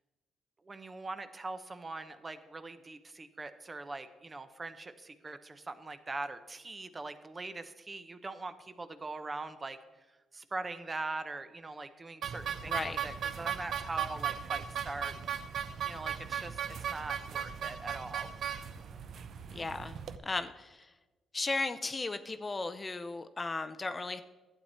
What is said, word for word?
When you wanna tell someone, like, really deep secrets or, like, you know, friendship secrets or something like that, or tea, the, like, the latest tea, you don't want people to go around, like, spreading that or, you know, like, doing certain things with Right. it 'cause then that's how, like, fights start, and, you know, like, it's just it's not worth it at all. Yeah, um, sharing tea with people who, um, don't really